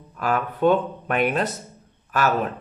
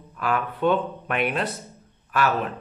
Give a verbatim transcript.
R four minus R one.